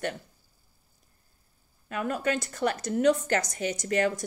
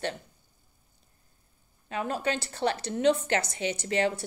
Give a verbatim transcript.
them. Now I'm not going to collect enough gas here to be able to